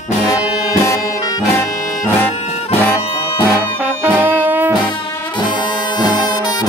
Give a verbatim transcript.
(no speech)